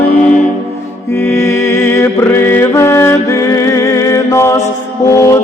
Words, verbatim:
і приведи нас у